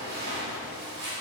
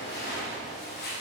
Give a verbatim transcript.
(no speech)